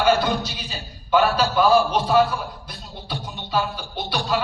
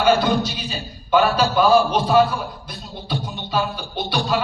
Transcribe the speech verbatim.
төртінші кезең барады да бала осы арқылы біздің ұлттық құндылықтарымызды, ұлттық